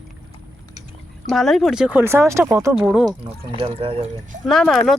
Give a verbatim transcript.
ভালোই পড়ছে, খোলসা মাছটা কত বড়। নতুন জাল দেওয়া যাবে না? না না